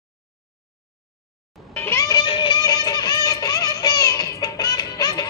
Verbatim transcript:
(no speech)